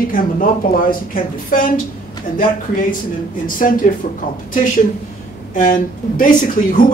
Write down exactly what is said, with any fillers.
He can monopolize, he can defend, and that creates an incentive for competition. And basically, who